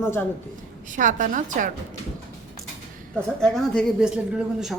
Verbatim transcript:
সাত আনা চার। তাছাড়া এক আনা থেকে ব্রেসলেটগুলো কিন্তু